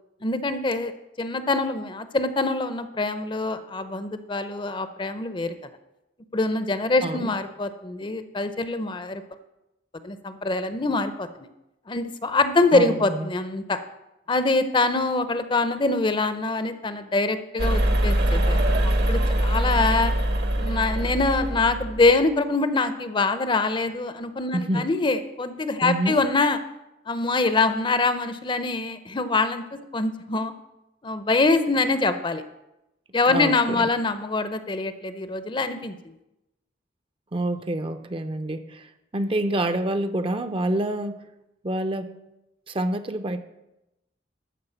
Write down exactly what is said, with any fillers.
ఎందుకంటే చిన్నతనంలో మే ఆ చిన్నతనంలో ఉన్న ప్రేమలు, ఆ బంధుత్వాలు, ఆ ప్రేమలు వేరు కదా! ఇప్పుడున్న జనరేషన్ అవును. మారిపోతుంది. కల్చర్‌లు మారిపోతున్నాయి. సంప్రదాయాలన్నీ మారిపోతున్నాయి. అండ్ స్వార్థం అవునవును. పెరిగిపోతుంది అంతా. అది తను ఒకళ్ళతో అన్నది నువ్విలా అన్నావని తను డైరెక్ట్‌గా వచ్చి ఫేస్ చేసేయడం. అప్పుడు చాలా నా నేను నాకు దేవుని కృపను బట్టి నాకీ బాధ రాలేదు అనుకున్నాను హుహు. కానీ, కొద్దిగా హుహు. హ్యాపీగున్నా అమ్మో! ఇలా ఉన్నారా మనుషులని వాళ్ళని చూసి కొంచెం ఆహ్, భయమేసిందనే చెప్పాలి. ఎవరిని ఓకే. నమ్మాలో, నమ్మకూడదో తెలియట్లేదు ఈ రోజుల్లో అనిపించింది. ఓకే. ఓకేనండి. అంటే ఇంకా ఆడవాళ్ళు కూడా వాళ్ళ, వాళ్ళ సంగతులు బయట